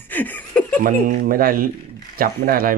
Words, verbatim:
มันไม่ได้จับไม่ได้อะไร